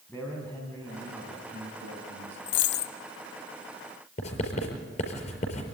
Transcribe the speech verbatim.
Beryl Henry and